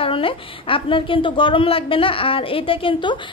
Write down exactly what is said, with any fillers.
কারণে আপনার কিন্তু গরম লাগবে না। আর এটা কিন্তু